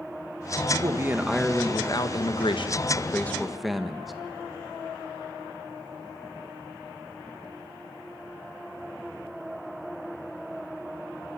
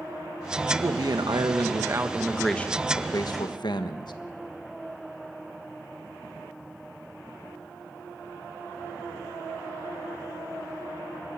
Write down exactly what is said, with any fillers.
It will be an island without immigration, a place for famines.